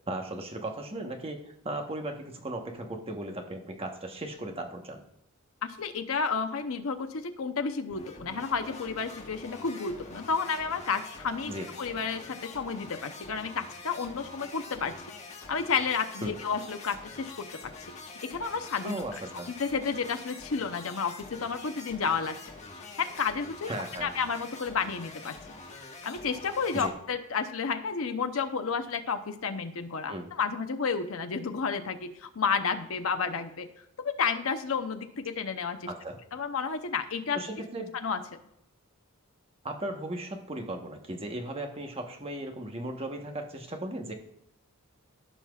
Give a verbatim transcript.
আ সদস্যের কথা শুনেন নাকি আ পরিবারকে কিছুক্ষণ অপেক্ষা করতে বলে তারপরে আপনি কাজটা শেষ করে তারপর যান? আসলে এটা আ হয় নির্ভর করছে যে কোনটা বেশি গুরুত্বপূর্ণ। এখন হয় যে পরিবারের সিচুয়েশনটা খুব গুরুত্বপূর্ণ। তখন আমি আমার কাজ থামিয়ে জি। কিন্তু পরিবারের সাথে সময় দিতে পারছি। কারণ আমি কাজটা অন্য সময় করতে পারছি। আমি চাইলে রাত হুম। জেগেও আসলে কাজটা শেষ করতে পারছি। এখানে আমার ও স্বাধীনতা আচ্ছা, আছে। আচ্ছা। অফিসের ক্ষেত্রে যেটা আসলে ছিল না যে আমার অফিসে তো আমার প্রতিদিন যাওয়া লাগছে। হ্যাঁ, কাজের ক্ষেত্রে হ্যাঁ, সময়টা হ্যাঁ। আমি আমার মতো করে বানিয়ে নিতে পারছি। আমি চেষ্টা করি যে জি। অফিসের আসলে হয় না যে রিমোট জব হলেও আসলে একটা অফিস টাইম মেইনটেইন করা। হুম। কিন্তু মাঝে, মাঝে হয়ে ওঠে না। যেহেতু ঘরে থাকি। মা ডাকবে, বাবা ডাকবে। তবে টাইমটা আসলে অন্য দিক থেকে টেনে নেওয়ার চেষ্টা আচ্ছা। করি। আমার মনে হয় যে না এটা তো আসলে সেক্ষেত্রে গোছানো আছে। আপনার ভবিষ্যৎ পরিকল্পনা কি? যে এভাবে আপনি সবসময় এরকম রিমোট জবেই থাকার চেষ্টা করবেন? যে